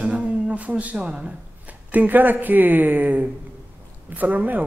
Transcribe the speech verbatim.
Não, não funciona, né? Tem cara que fala, meu,